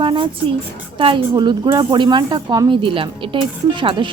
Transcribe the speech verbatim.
বানাচ্ছি তাই হলুদ গুঁড়া পরিমাণটা কমই দিলাম। এটা একটু সাদা